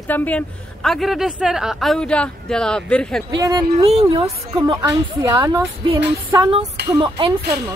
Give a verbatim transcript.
También agradecer a Ayuda de la Virgen. Vienen niños como ancianos, vienen sanos como enfermos.